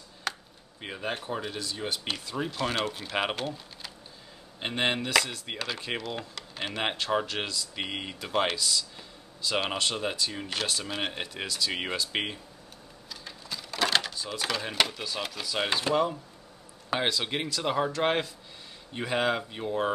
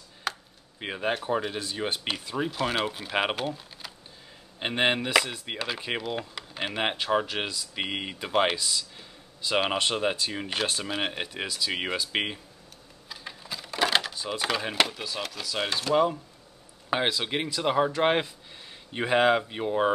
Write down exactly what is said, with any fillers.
Via that cord it is U S B three point oh compatible. And then this is the other cable, and that charges the device. So, and I'll show that to you in just a minute. It is to U S B. So let's go ahead and put this off to the side as well. Alright, so getting to the hard drive, you have your